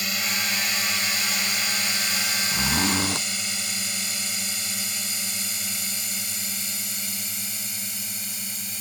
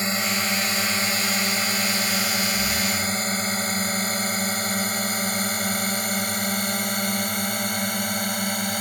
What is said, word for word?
(no speech)